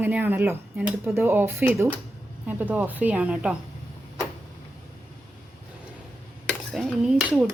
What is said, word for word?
അങ്ങനെയാണല്ലോ. ഞാനിതിപ്പോൾ ഇത് ഓഫ് ചെയ്തു. ഞാനിപ്പോൾ ഇത് ഓഫ് ചെയ്യാണ് കേട്ടോ. ഇനി ചൂട്